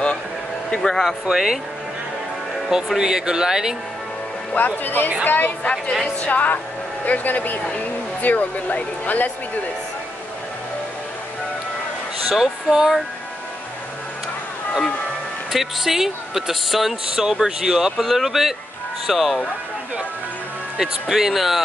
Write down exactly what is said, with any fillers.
Uh, I think we're halfway. Hopefully we get good lighting. Well, after this, guys, after this shot, there's gonna be zero good lighting unless we do this. So far, I'm tipsy, but the sun sobers you up a little bit, so it's been uh